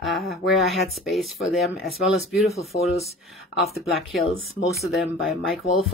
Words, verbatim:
uh, where I had space for them, as well as beautiful photos of the Black Hills, most of them by Mike Wolf.